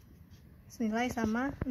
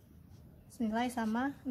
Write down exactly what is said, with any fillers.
senilai sama